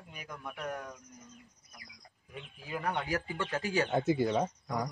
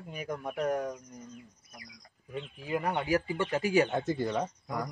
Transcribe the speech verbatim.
මේක මට එහෙන් කීවේ නම් අඩියක් තිබ්බත් ඇති කියලා. ඇති කියලා.